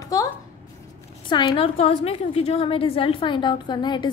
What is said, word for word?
को साइन और कॉस में, क्योंकि जो हमें रिजल्ट फाइंड आउट करना है इट इज